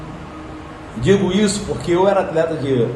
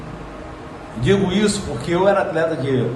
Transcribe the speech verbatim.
Digo isso porque eu era atleta de